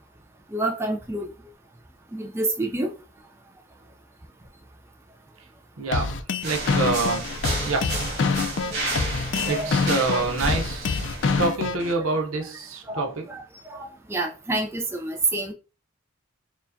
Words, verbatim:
You are conclude with this video. Yeah, like uh, yeah, it's uh, nice talking to you about this topic. Yeah, thank you so much. Same.